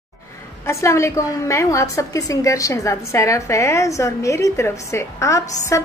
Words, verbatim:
अस्सलाम वालेकुम, मैं हूँ आप सबकी सिंगर शहजादी सायरा फैज और मेरी तरफ से आप सब